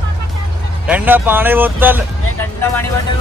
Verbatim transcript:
ठंडा पानी बोतल ठंडा पानी बोतल